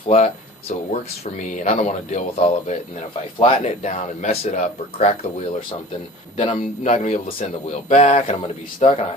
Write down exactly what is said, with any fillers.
flat, so it works for me, and I don't want to deal with all of it. And then if I flatten it down and mess it up or crack the wheel or something, then I'm not going to be able to send the wheel back, and I'm going to be stuck, and I